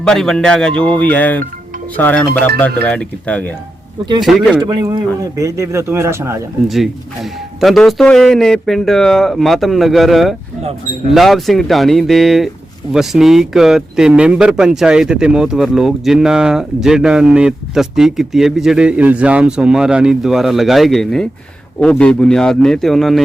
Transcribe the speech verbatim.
ਬਾਰੀ ਵੰਡਿਆ ਗਿਆ ਜੋ ਵੀ ਹੈ ਸਾਰਿਆਂ ਨੂੰ ਬਰਾਬਰ ਡਿਵਾਈਡ ਕੀਤਾ ਗਿਆ ਕਿਉਂਕਿ ਠੀਕ ਲਿਸਟ ਬਣੀ ਹੋਈ ਉਹਨੇ ਭੇਜ ਦੇ ਵੀ ਤਾਂ तुम्हें ਰਾਸ਼ਨ ਆ ਜਾਂਦਾ ਜੀ। ਤਾਂ ਦੋਸਤੋ ਇਹ ਨੇ ਪਿੰਡ ਮਾਤਮ ਨਗਰ ਲਾਭ ਸਿੰਘ ਢਾਣੀ ਦੇ ਵਸਨੀਕ ਤੇ ਮੈਂਬਰ ਪੰਚਾਇਤ ਤੇ ਮੋਤਵਰ ਲੋਕ ਜਿਨ੍ਹਾਂ ਜਿਹਨਾਂ ਨੇ ਤਸਦੀਕ ਕੀਤੀ ਹੈ ਵੀ ਜਿਹੜੇ ਇਲਜ਼ਾਮ ਸੋਮਾ ਰਾਣੀ ਦੁਆਰਾ ਲਗਾਏ ਗਏ ਨੇ ਉਹ ਬੇਬੁਨਿਆਦ ਨੇ ਤੇ ਉਹਨਾਂ ਨੇ